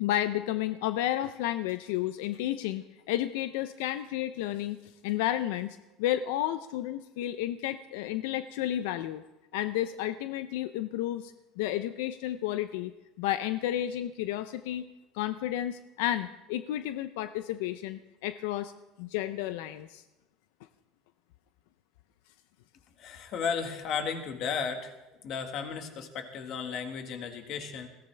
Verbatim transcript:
By becoming aware of language use in teaching, educators can create learning environments where all students feel intellect- uh, intellectually valued. And this ultimately improves the educational quality by encouraging curiosity, confidence, and equitable participation across gender lines. Well, adding to that, the feminist perspectives on language in education